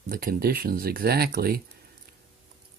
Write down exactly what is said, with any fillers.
the conditions exactly